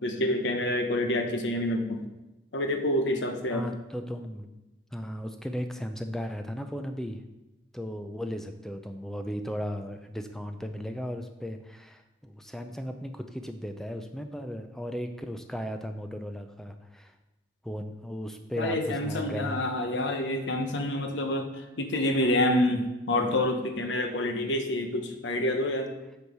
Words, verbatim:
तो इसके लिए कैमरा क्वालिटी अच्छी चाहिए नहीं मेरे को। अभी देखो उसी हिसाब से हाँ आप। तो तुम, हाँ उसके लिए एक सैमसंग का आया था ना फ़ोन अभी, तो वो ले सकते हो तुम, वो अभी थोड़ा डिस्काउंट पे मिलेगा। और उस पर सैमसंग अपनी खुद की चिप देता है उसमें, पर और एक उसका आया था मोटोरोला का फ़ोन, उस पर हाँ ये आपको सैमसंग स्नैपड्रैगन। हाँ यार ये सैमसंग में मतलब कितने जीबी रैम और तो और उसकी कैमरा क्वालिटी कैसी है कुछ आइडिया दो यार।